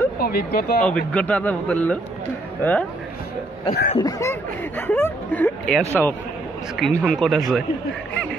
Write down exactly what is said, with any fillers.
অভিজ্ঞতা অভিজ্ঞতা এটা বদললো হ্যাঁ এয়া চাওক স্ক্ৰীনখন ক'ত আছে